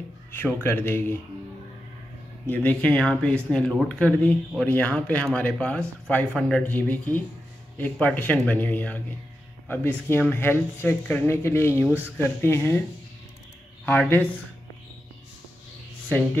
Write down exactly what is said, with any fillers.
Show कर देगी। ये देखें यहाँ पे इसने लोड कर दी और यहाँ पे हमारे पास पाँच सौ जी बी की एक पार्टीशन बनी हुई है आगे। अब इसकी हम हेल्थ चेक करने के लिए यूज़ करते हैं हार्ड डिस्क सेंटी